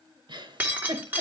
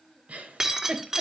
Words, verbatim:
(no speech)